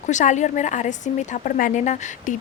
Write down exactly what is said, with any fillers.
खुशहाली और मेरा आरएससी में था, पर मैंने ना टी